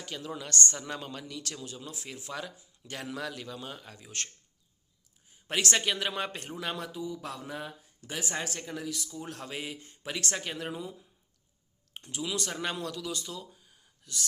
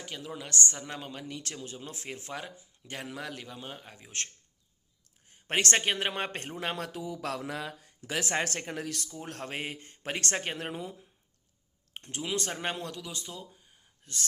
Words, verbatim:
કેન્દ્રોના સરનામામાં નીચે મુજબનો ફેરફાર ધ્યાનમાં લેવામાં આવ્યો છે. પરીક્ષા કેન્દ્રમાં પહેલું નામ હતું ભાવના ગર્લ્સ હાયર સેકન્ડરી સ્કૂલ. હવે પરીક્ષા કેન્દ્રનું જૂનું સરનામું હતું દોસ્તો